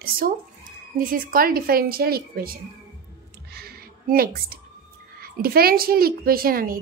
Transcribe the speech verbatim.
So this is called differential equation. Next, differential equation అనేది